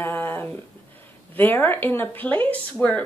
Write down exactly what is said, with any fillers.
Um, they're in a place where